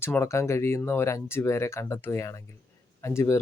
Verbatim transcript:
മുടക്കാൻ കഴിയുന്ന ഒരു അഞ്ച് പേരെ കണ്ടെത്തുകയാണെങ്കിൽ അഞ്ച് പേർ